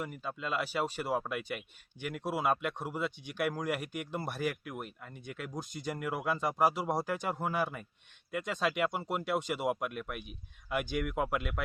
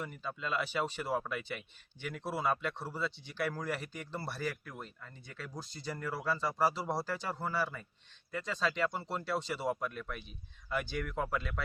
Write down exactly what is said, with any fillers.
आपल्याला अशी औषधं वापरायची आहे जेणेकरून आपल्या खरबुजाची जी काही मुळी आहे ती एकदम भारी ॲक्टिव्ह होईल आणि जे काही बुरशीजन्य रोगांचा प्रादुर्भाव त्याच्यावर होणार नाही। त्याच्यासाठी आपण कोणते औषधं वापरले पाहिजे? जैविक वापरले पाहिजे